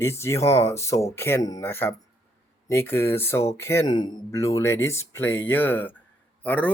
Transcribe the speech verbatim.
ดิสยี่ห้อโซเคนนะครับนี่คือโซเคน Blu-ray Disc Player